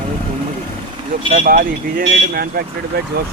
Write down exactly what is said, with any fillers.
ఇది ఒకసారి బాగా డిజైనెడ్ మ్యానుఫ్యాక్చర్డ్ బై జోష్